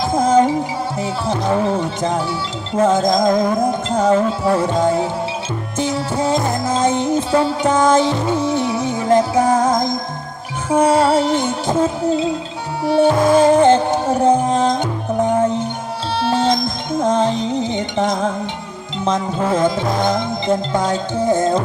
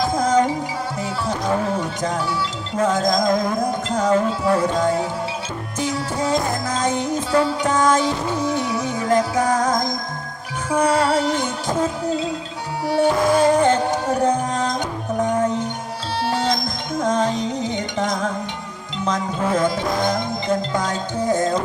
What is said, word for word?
เขาให้เข้าใจว่าเรารักเขาเท่าไรจริงแค่ไหนสมใจและกายให้คิดแลกรักไกลเหมือนให้ตายมันโหดร้ายเกินไปแก้ว